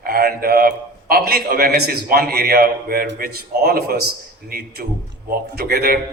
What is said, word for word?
And uh, public awareness is one area where which all of us need to work together.